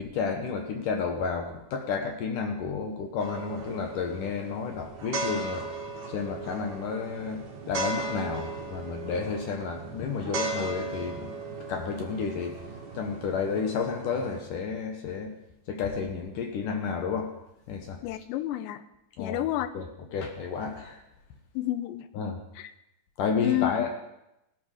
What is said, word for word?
kiểm tra, nhất là kiểm tra đầu vào tất cả các kỹ năng của của con anh, đúng không? Tức là từ nghe nói đọc viết luôn rồi, xem là khả năng nó đang ở mức nào, và mình để hay xem là nếu mà vô lớp mười thì cần phải chuẩn gì, thì trong từ đây đến sáu tháng tới thì sẽ sẽ sẽ cải thiện những cái kỹ năng nào, đúng không? Hay sao? Dạ đúng rồi ạ. Dạ oh, đúng rồi. Ok, hay quá. À, tại vì hiện tại